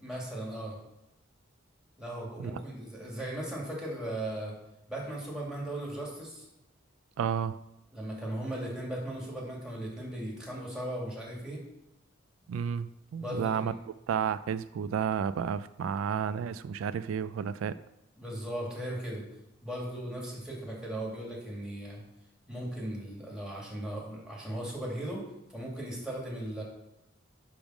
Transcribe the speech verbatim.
مثلا اه لا هو ممكن ز- زي مثلا فاكر آه، باتمان سوبرمان داون اوف جاستس، اه. لما كانوا هما الاثنين باتمان وسوبرمان كانوا الاثنين بيتخانقوا سوا ومش عارف ايه. امم ده برضه عمل له كان بتاع حزب، وده بقى مع ناس ومش عارف ايه وحلفاء. بالظبط هي كده. برضه نفس الفكره كده، هو بيقول لك ان ممكن لو عشان عشان هو سوبر هيرو فممكن يستخدم